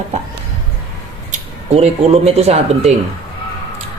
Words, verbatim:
Kurikulum itu sangat penting.